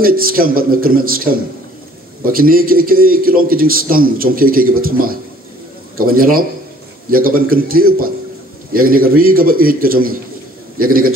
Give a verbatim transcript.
It's come, but McCormick's come. But in a cake, long kitchen stung, John Cake, but my Gavan Yarab, Yagavan Contiupan, Yaganiga Riga, eight Gajongi, Yaganiga.